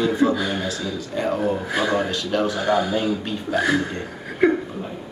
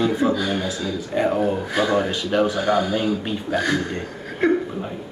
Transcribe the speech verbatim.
I don't fuck with M S niggas at all. Fuck all that shit. That was like our main beef back in the day. But like,